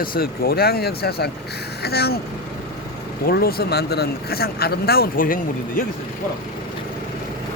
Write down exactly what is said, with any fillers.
그래서 교량 역사상 가장 돌로서 만드는 가장 아름다운 조형물인데 여기서 보라고.